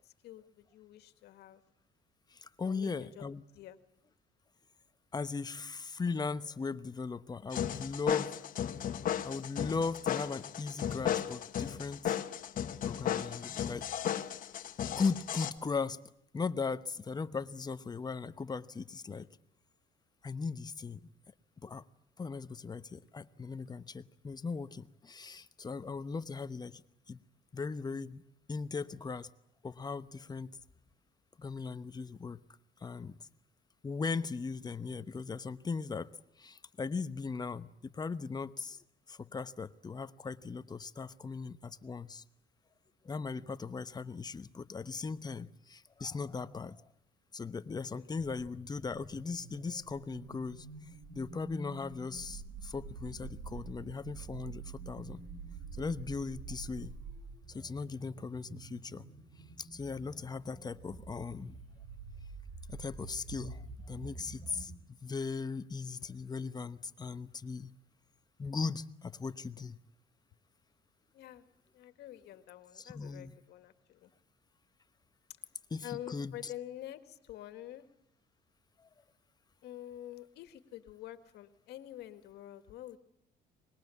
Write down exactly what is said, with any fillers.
skills would you wish to have Oh that will make your yeah, I job would, easier? as a freelance web developer, I would love, I would love to have an easy grasp of different programming languages, like good, good grasp. Not that if I don't practice this one for a while and I go back to it, it's like I need this thing, but I, what am I supposed to write here? I, no, let me go and check. No, it's not working. So I, I would love to have like a very, very in-depth grasp of how different programming languages work and when to use them. Yeah, because there are some things that, like this Beam now, they probably did not forecast that they'll have quite a lot of staff coming in at once. That might be part of why it's having issues, but at the same time, it's not that bad. So there, there are some things that you would do that okay, if this if this company grows, they'll probably not have just four people inside the code. They might be having four hundred, four thousand. So let's build it this way, so it will not give them problems in the future. So yeah, I'd love to have that type of um a type of skill that makes it very easy to be relevant and to be good at what you do. Yeah, I agree with you on that one. That's a very So good one, actually. if you Um, for could, the next one, mm, if you could work from anywhere in the world, what would